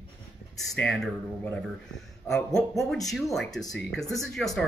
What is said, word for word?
standard or whatever. Uh, what what would you like to see? Because this is just our